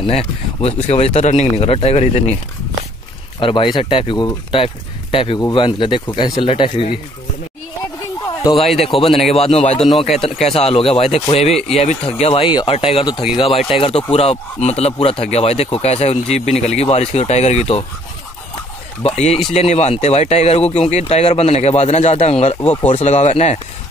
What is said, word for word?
है उसके वजह से रनिंग नहीं कर रहा टाइगर इतनी। और भाई सर टैफी को टैफी को बांध ले, देखो कैसे चल रहा टैफी भी। तो गाइस देखो बंधने के बाद में भाई दोनों कैसा हाल हो गया भाई। देखो ये भी ये भी थक गया भाई, और टाइगर तो थकेगा भाई। टाइगर तो पूरा मतलब पूरा थक गया भाई। देखो कैसे जीप भी निकल गई बारिश की तो टाइगर की। तो ये इसलिए नहीं बांधते भाई टाइगर को, क्योंकि टाइगर बंधने के बाद ना ज्यादा वो फोर्स लगा हुआ है ना,